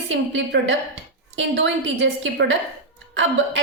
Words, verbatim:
Simply product in दो integers की product. अब